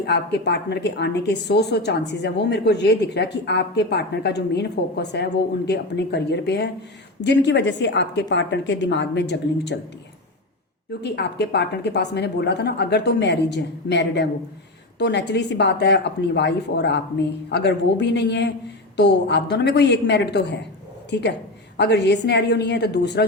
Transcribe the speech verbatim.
आपके पार्टनर के आने के सौ सौ चांसेस है। वो मेरे को ये दिख रहा है कि आपके पार्टनर का जो मेन फोकस है वो उनके अपने करियर पे है, जिनकी वजह से आपके पार्टनर के दिमाग में जगलिंग चलती है। क्योंकि आपके पार्टनर के पास मैंने बोला था ना, अगर तो मैरिज है, मैरिड है वो, तो नेचुरली सी बात है अपनी वाइफ और आप में, अगर वो भी नहीं है तो आप दोनों में कोई एक मैरिड तो है, ठीक है। अगर ये सिनेरियो नहीं है तो दूसरा